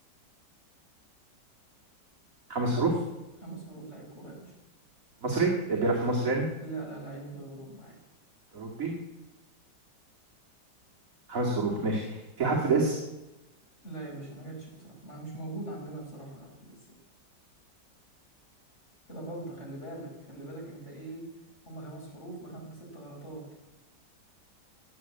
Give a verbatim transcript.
خمس حروف. خمس حروف، لعيب كورة يا باشا. مصري بيلعب في مصر يعني؟ لا لا، لعيب في أوروبا عادي. أوروبي. خمس حروف ماشي. في حرف الاس؟ لا يا باشا، ما جاتش بصراحة، ما مش موجود عندنا بصراحة حرف الاس. كده برضه خلي بالك، خلي بالك انت ايه، هما خمس حروف، ما عندك ست غلطات.